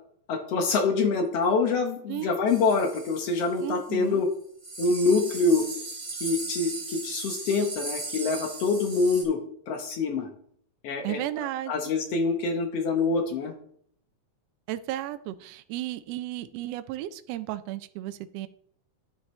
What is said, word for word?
a tua saúde mental já, uhum. já vai embora, porque você já não está uhum. tendo um núcleo que te, que te sustenta, né? Que leva todo mundo para cima. É, é verdade. É, às vezes tem um querendo pisar no outro, né? Exato. E, e, e é por isso que é importante que você tenha